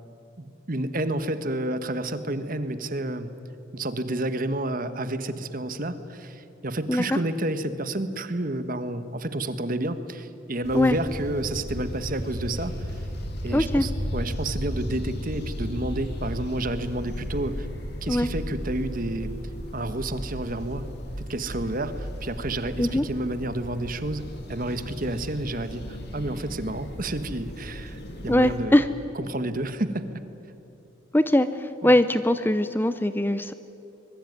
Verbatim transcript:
une haine en fait, heu, à travers ça, pas une haine, mais tu sais, heu, une sorte de désagrément, heu, avec cette expérience-là et en fait, plus je D'accord. connectais avec cette personne, plus, heu, bah, on en fait, on s'entendait bien et elle m'a Ouais. ouvert que ça s'était mal passé à cause de ça et je OK. pense ouais, je pense c'est bien de détecter et puis de demander. Par exemple, moi, j'aurais dû demander plutôt, heu: «Qu'est-ce qui Ouais. fait que tu as eu des un ressenti envers moi?» Peut-être qu'elle serait ouvert, puis après j'aurais Mmh expliqué ma mh. manière de voir des choses, elle m'aurait expliqué la sienne et j'aurais dit: «Ah mais en fait, c'est marrant» et puis il y a Ouais. moyen de comprendre les deux. OK. Ouais Ouais. et tu penses que justement c'est